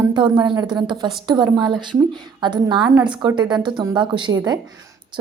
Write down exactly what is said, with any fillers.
ಅಂಥವ್ರ ಮನೇಲಿ ನಡೆದಿರೋಂಥ ಫಸ್ಟ್ ವರಮಹಾಲಕ್ಷ್ಮಿ, ಅದನ್ನು ನಾನು ನಡೆಸ್ಕೊಟ್ಟಿದ್ದಂತೂ ತುಂಬ ಖುಷಿ ಇದೆ.